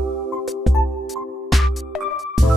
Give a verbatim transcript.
(no speech)